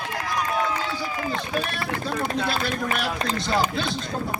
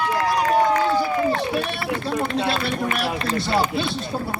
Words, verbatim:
Music from the stand, then we're going to get ready to wrap things up. This is from the